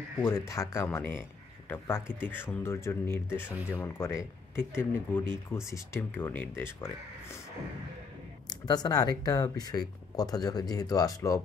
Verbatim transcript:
পরে থাকা মানে একটা প্রাকৃতিক সৌন্দর্যের নির্দেশন যেমন করে, ঠিক তেমনি গুড ইকোসিস্টেমকেও নির্দেশ করে। তাছাড়া আরেকটা বিষয় কথা যখন যেহেতু আসলো